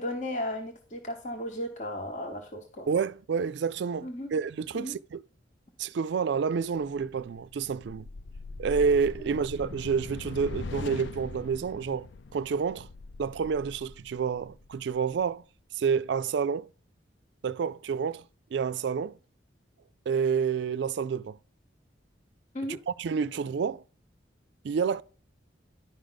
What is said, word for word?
donner euh, une explication logique à la chose, quoi. Ouais, ouais, exactement. Et Mhm. le truc, c'est Mhm. que, c'est que voilà, la maison ne voulait pas de moi, tout simplement. Et imagine, je, je vais te do- donner les plans de la maison. Genre, quand tu rentres, la première des choses que tu vas, que tu vas voir, c'est un salon. D'accord? Tu rentres, il y a un salon et la salle de bain. Et tu Mhm. continues tout droit, il y a la